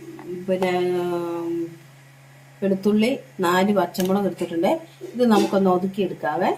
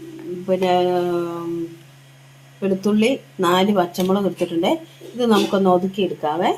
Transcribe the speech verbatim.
പിന്നെ വെളുത്തുള്ളി, നാല് പച്ചമുളക് എടുത്തിട്ടുണ്ട്. ഇത് നമുക്കൊന്ന് ഒതുക്കിയെടുക്കാവേ.